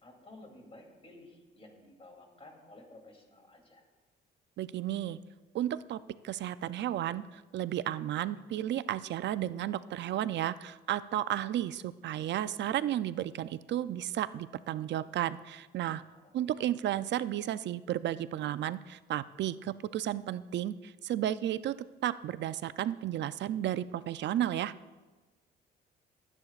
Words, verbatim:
Atau lebih baik pilih yang dibawakan oleh profesional aja? Begini, untuk topik kesehatan hewan, lebih aman pilih acara dengan dokter hewan ya, atau ahli supaya saran yang diberikan itu bisa dipertanggungjawabkan. Nah, untuk influencer bisa sih berbagi pengalaman, tapi keputusan penting sebaiknya itu tetap berdasarkan penjelasan dari profesional ya.